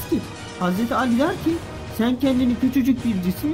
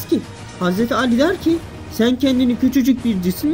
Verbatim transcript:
ki. Hazreti Ali der ki sen kendini küçücük bir cisim